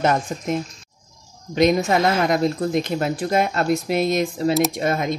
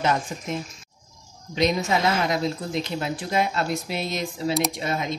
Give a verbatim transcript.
डाल सकते हैं। ब्रेन मसाला हमारा बिल्कुल देखिए बन चुका है। अब इसमें ये मैंने हरी